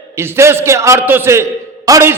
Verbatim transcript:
इस देश के औरतों से और इस